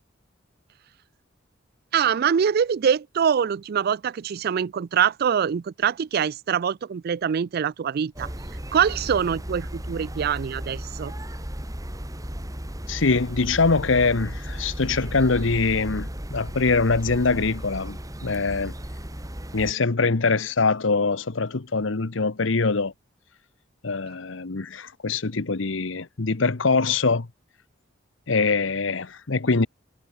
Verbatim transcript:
Ah, ma mi avevi detto l'ultima volta che ci siamo incontrato, incontrati che hai stravolto completamente la tua vita. Quali sono i tuoi futuri piani adesso? Sì, diciamo che mh, sto cercando di mh, aprire un'azienda agricola. Eh, mi è sempre interessato, soprattutto nell'ultimo periodo, ehm, questo tipo di, di percorso e, e quindi